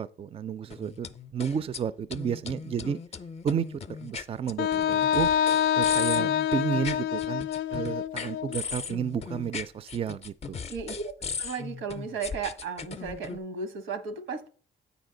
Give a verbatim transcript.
Sesuatu. Nah, nunggu sesuatu nunggu sesuatu itu biasanya jadi pemicu terbesar membuat kita itu eee, kayak pingin gitu kan, eee, tangan tuh gatal pengen buka media sosial gitu. I iya, belum lagi kalau misalnya kayak, eee, misalnya kayak nunggu sesuatu tuh pas